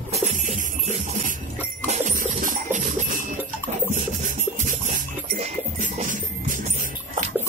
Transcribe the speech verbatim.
(no speech)